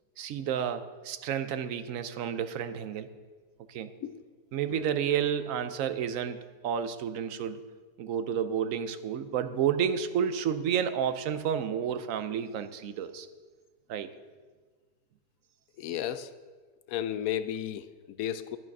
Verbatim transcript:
see the strength and weakness from different angle. Okay, maybe the real answer isn't all students should go to the boarding school, but boarding school should be an option for more family considers, right? Yes, and maybe day school